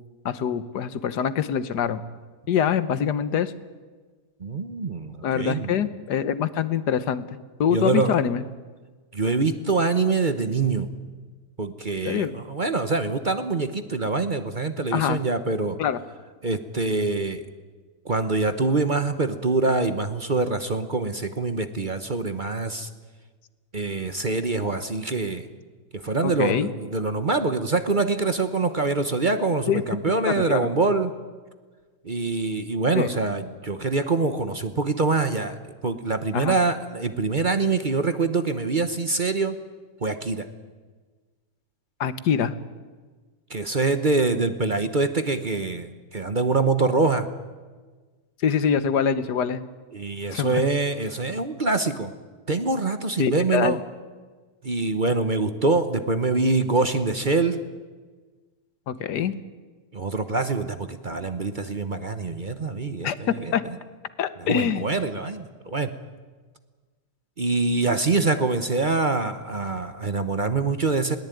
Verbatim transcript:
a su, pues, a su personas que seleccionaron. Y ya, es básicamente eso. Mm, La ok. verdad es que es, es bastante interesante. ¿Tú, Yo tú has de visto los, anime? yo he visto anime desde niño. ¿En Porque, serio? bueno, o sea, me gustan los muñequitos y la vaina que pasan en televisión ya, Ajá, pero claro. este, cuando ya tuve más apertura y más uso de razón, comencé como a investigar sobre más eh, series o así que, que fueran de Ok. lo, de lo normal, porque tú sabes que uno aquí creció con los Caballeros Zodiacos, con los Sí, sí, Supercampeones, claro, Dragon claro. Ball, y, y bueno, o Sí. sea, yo quería como conocer un poquito más ya. Por- La Ajá. primera, el primer anime que yo recuerdo que me vi así serio fue Akira. Akira. Que eso es de- del peladito este que, que, que anda en una moto roja. Sí, sí, sí, yo sé cuál es, yo sé cuál es. Y eso es, eso es un clásico. Tengo rato sin Sí, literal. vérmelo. Y bueno, me gustó. Después me vi Ghost in the Shell. Ok. Otro clásico, está porque estaba la hembrita así bien bacana. Y yo, mierda, vi, este, este, era como en cuero y la vaina. Pero bueno. Y así, o sea, comencé a, a- a enamorarme mucho de ese